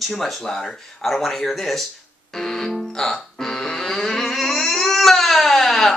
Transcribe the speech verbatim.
too much louder. I don't want to hear this. Uh,